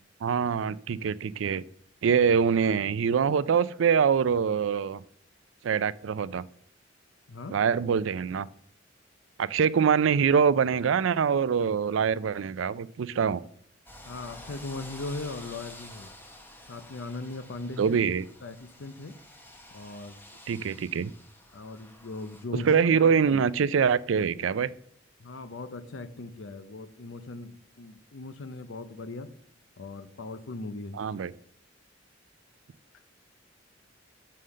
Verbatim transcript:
हाँ ठीक है ठीक है। ये उन्हें हीरो होता उस पे और साइड एक्टर होता, हाँ। लॉयर बोलते हैं ना। अक्षय कुमार ने हीरो बनेगा ना और लॉयर बनेगा, वो पूछ रहा हूँ। हाँ, अक्षय कुमार हीरो है और लॉयर भी है। साथ में अनन्या पांडे तो है भी है। उसका असिस्टेंट है। और ठीक है ठीक है। और जो जो उस पे हीरो। हीरोइन अच्छे से एक्ट है क्या भाई? हाँ, बहुत अच्छा एक्टिंग किया है, बहुत इमोशन इमोशन है, बहुत बढ़िया। और पावरफुल मूवी है। हाँ भाई।